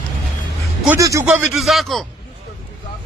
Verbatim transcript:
Kuja chukua vitu zako.